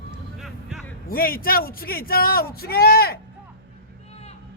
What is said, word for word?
우에 있자 우측에 있자 우측에